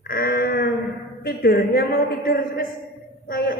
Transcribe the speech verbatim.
uh, tidurnya mau tidur terus kayak